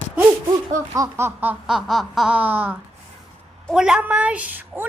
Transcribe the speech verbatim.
Olamaz.